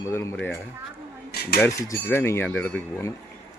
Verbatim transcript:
முதல் முறையாக தரிசிச்சுட்டு தான் நீங்கள் அந்த இடத்துக்கு போகணும்.